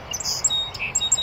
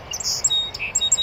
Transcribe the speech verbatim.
(no speech)